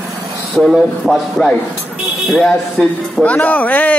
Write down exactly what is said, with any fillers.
Solo first prize. Shreya Sid.